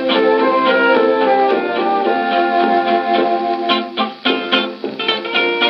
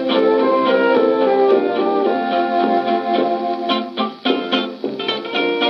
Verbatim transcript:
(no speech)